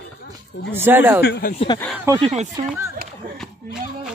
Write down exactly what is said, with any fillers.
Side out. Okay,